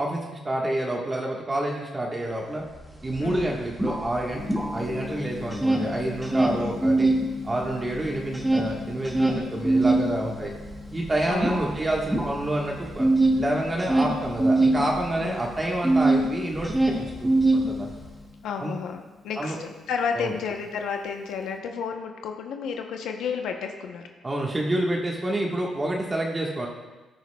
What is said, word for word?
ఆఫీస్కి స్టార్ట్ అయ్యే లోపల లేకపోతే కాలేజీకి స్టార్ట్ అయ్యే లోపల ఈ మూడు గంటలు ఇప్పుడు ఆరు గంటలు ఐదు గంటలకు లేకపోతే ఐదు నుండి ఆరు ఒకటి ఆరు నుండి ఏడు ఎనిమిది ఎనిమిది నుండి తొమ్మిది ఇలాగా ఉంటాయి. ఈ టయాన్ని నువ్వు చేయాల్సిన పనులు అన్నట్టు లేవగానే ఆపుతాం కదా, ఇంకా ఆపంగానే ఆ టైం అంతా ఆగి ఈ నోటిఫికేషన్ నెక్స్ట్ తర్వాత ఏం చేయాలి తర్వాత ఏం చేయాలి అంటే ఫోన్ ముట్టుకోకుండా మీరు ఒక షెడ్యూల్ పెట్టేసుకున్నారు. అవును, షెడ్యూల్ పెట్టేసుకొని ఇప్పుడు ఒకటి సెలెక్ట్ చేసుకోండి.